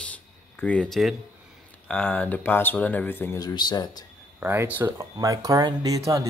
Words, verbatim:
created and the password and everything is reset, right? So my current data on